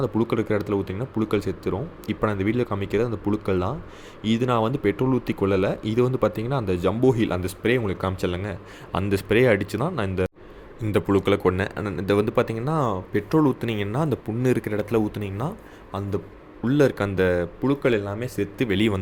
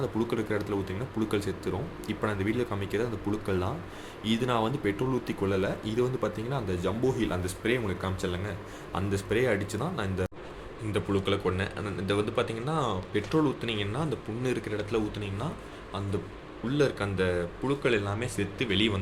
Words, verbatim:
அந்த புழுக்கள் இருக்கிற இடத்துல ஊற்றிங்கன்னா புழுக்கள் செத்துரும். இப்போ நான் இந்த வீட்டில் காமிக்கிறது அந்த புழுக்கள் தான். இது நான் வந்து பெட்ரோல் ஊற்றி கொள்ளலை. இது வந்து பார்த்திங்கன்னா அந்த ஜம்போ ஹீல் அந்த ஸ்ப்ரே உங்களுக்கு காமிச்சிடலைங்க, அந்த ஸ்ப்ரே அடித்து தான் நான் இந்த இந்த புழுக்களை கொண்டேன். இதை வந்து பார்த்திங்கன்னா பெட்ரோல் ஊற்றுனீங்கன்னா அந்த புண்ணு இருக்கிற இடத்துல ஊற்றுனீங்கன்னா அந்த உள்ளே இருக்க அந்த புழுக்கள் எல்லாமே செத்து வெளியே வந்து